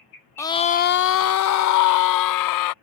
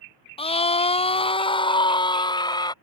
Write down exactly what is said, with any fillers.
Oh!